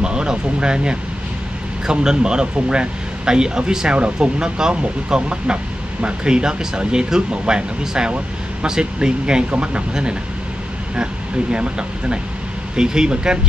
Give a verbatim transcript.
Mở đầu phun ra nha, không nên mở đầu phun ra, tại vì ở phía sau đầu phun nó có một cái con mắt độc, mà khi đó cái sợi dây thước màu vàng ở phía sau á, nó sẽ đi ngang con mắt độc như thế này nè, à, đi ngang mắt độc như thế này. Thì khi mà các anh chị